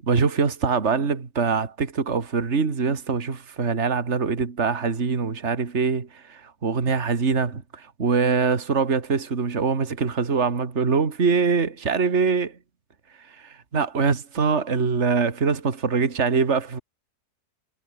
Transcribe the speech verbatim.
بشوف يا اسطى، بقلب على التيك توك او في الريلز يا اسطى، بشوف العيال عامله له ايديت بقى حزين ومش عارف ايه، واغنيه حزينه، وصوره ابيض في اسود، ومش هو ماسك الخازوق عمال بيقول لهم في ايه مش عارف ايه. لا ويا اسطى ال- في ناس ما اتفرجتش عليه بقى في